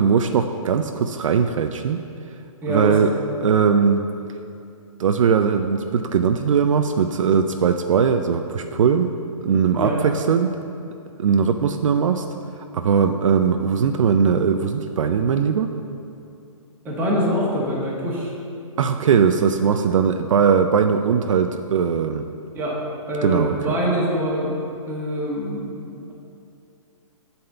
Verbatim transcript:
Muss ich noch ganz kurz reingrätschen, ja, weil ähm, du hast mir ja den Split genannt, den du ja machst, mit äh, zwei zwei, also Push-Pull, in einem ja. Abwechseln, in einem Rhythmus, den du machst. Aber ähm, wo, sind da meine, wo sind die Beine, mein Lieber? Die Beine sind auch dabei, bei Push. Ach okay, das heißt, du machst du dann Be Beine und halt... Äh, ja, äh, genau. Beine so...